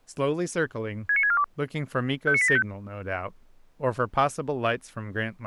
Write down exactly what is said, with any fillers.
slowly circling, looking for Miko's signal, no doubt, or for possible lights from Grant